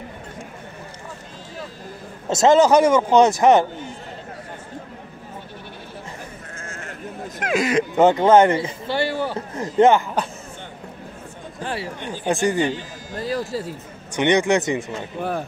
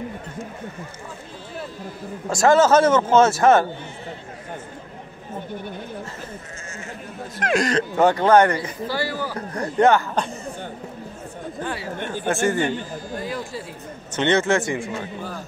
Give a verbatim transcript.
شحال خلي برقوها شحال تبارك الله عليك يا اسيدي ثمانية وثلاثين تبارك الله